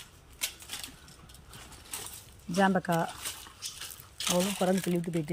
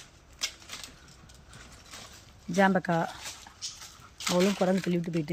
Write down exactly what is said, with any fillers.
ஜாம்பக்காய் அவளும் குரங்கு துள்ளி விட்டு போயிட்டு